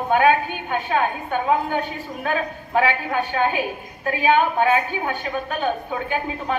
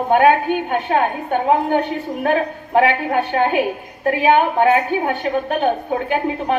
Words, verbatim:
मराठी भाषा ही सर्वांग अशी सुंदर मराठी भाषा आहे, तर या मराठी भाषेबद्दलच थोडक्यात मी तुम्हाला